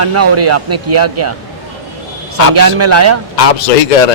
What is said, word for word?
जानना हो रही है, आपने किया क्या, संज्ञान में लाया? आप सही कह रहे हैं।